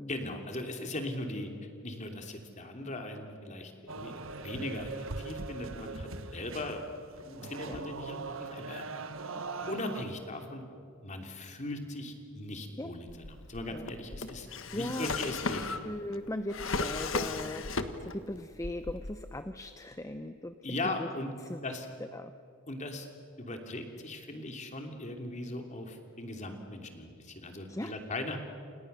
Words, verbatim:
Genau, also es ist ja nicht nur die nicht nur, dass jetzt der andere einen vielleicht we weniger attraktiv findet, man selber findet man den nicht attraktiv, aber unabhängig davon, man fühlt sich nicht Ja. wohl in seiner Haut. Sind wir ganz ehrlich, es ist nicht Ja, nur die Ästhetik. gefühlt, man wird träge, so die Bewegung, es ist anstrengend und Ja, irgendwie und zu das ja. und das überträgt sich, finde ich, schon irgendwie so auf den gesamten Menschen 'n bisschen. Also, die Ja. Lateiner